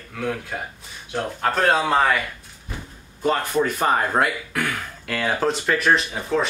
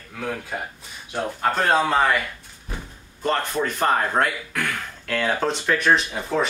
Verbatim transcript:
moon cut. So I put it on my Glock forty-five, right? And I posted pictures, and of course